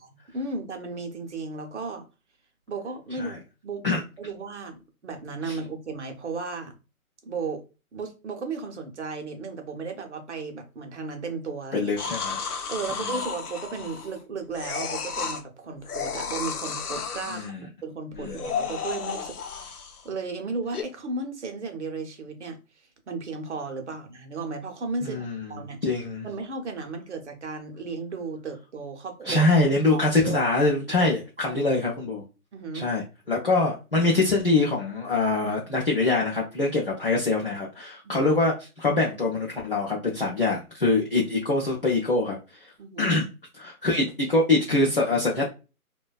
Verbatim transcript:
อืม แต่มันมีจริง ๆ แล้วก็โบก็ไใม่ช่ รู้ โบ ไม่รู้ว่าแบบนั้นน่ะมันโอเคไหม เพราะว่าโบ โบ โบก็มีความสนใจนิดหนึ่ง แต่โบไม่ได้แบบว่าไปแบบเหมือนทางนั้นเต็มตัว อะไรไปลอย่างเึงี้ย กใช่ไหม? เออ แล้วโบก็รู้สึกว่าโบก็เป็นลึก ๆ แล้ว โบก็เป็นแบบคนพุทธอะ โบมีคนพุทธ กล้า อืม เป็นคนพุทธอยู่แล้ว โบก็เลยไม่รู้สึก เลยยังไม่รู้ว่า เอ๊ะ common sense อย่างเดียวในชีวิตเนี่ย มันเพียงพอหรือเปล่านะ นึกออกไหม? เพราะ common อืsense ขอม งเราเนี่ย จริง มันไม่เท่ากันนะ มันเกิดจากการเลี้ยงดูเติบโตครอบครัว ใช่ เลี้ยงดูการศึกษา เออ ใช่ คำนี้เลยครับคุณหมวก อือฮึ ใช่ แล้วก็มันมีทฤษฎีของ อ่า นักจิตวิทยานะครับ เรื่องเกี่ยวกับ higher self นะครับ เขาเรียกว่า เขาแบ่งตัวมนุษย์ของเราครับเป็น สาม อย่าง คือ id ego super ego ครับ อือฮึ คือ id ego id คือ ส อ่า สัญชาต